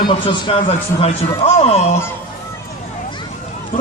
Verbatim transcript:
przeszkadzać, słuchajcie. O!